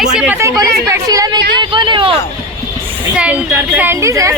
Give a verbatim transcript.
पता है कौन स्पेट शीला में की है, कौन है वो? सैंडी से